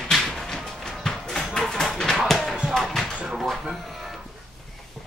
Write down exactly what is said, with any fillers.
There's no fucking hot, said a workman.